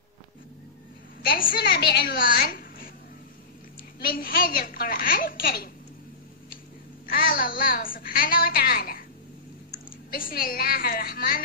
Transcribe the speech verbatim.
درسنا بعنوان منهج القرآن الكريم. قال الله سبحانه وتعالى: بسم الله الرحمن